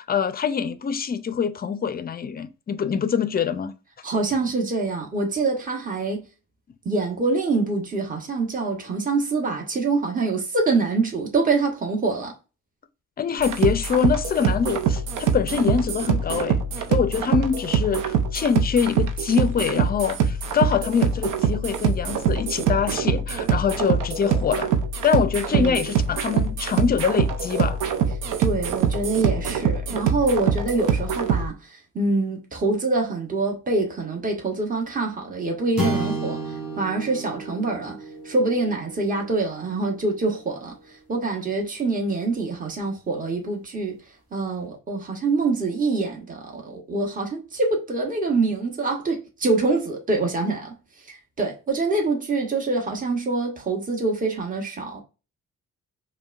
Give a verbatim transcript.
呃，他演一部戏就会捧火一个男演员，你不你不这么觉得吗？好像是这样，我记得他还演过另一部剧，好像叫《长相思》吧，其中好像有四个男主都被他捧火了。哎，你还别说，那四个男主他本身颜值都很高哎，所以我觉得他们只是欠缺一个机会，然后刚好他们有这个机会跟杨紫一起搭戏，然后就直接火了。但是我觉得这应该也是他们长久的累积吧。对，我觉得也是。然后我觉得有时候吧，嗯，投资的很多被可能被投资方看好的，也不一定能火，反而是小成本了，说不定哪次押对了，然后就就火了。我感觉去年年底好像火了一部剧，呃，我我好像孟子义演的，我我好像记不得那个名字啊，对，九重紫，对，我想起来了，对，我觉得那部剧就是好像说投资就非常的少。